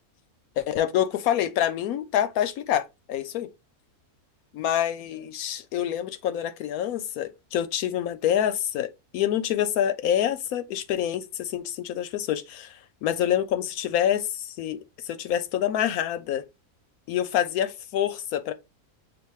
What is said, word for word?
É, é o que eu falei, pra mim tá, tá explicado. É isso aí. Mas eu lembro de quando eu era criança que eu tive uma dessa e eu não tive essa, essa experiência assim, de sentir outras pessoas. Mas eu lembro como se tivesse, se eu tivesse toda amarrada e eu fazia força